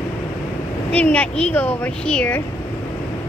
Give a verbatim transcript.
Then we got Ego over here.